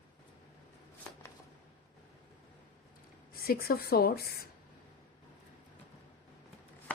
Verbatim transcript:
Six of Swords,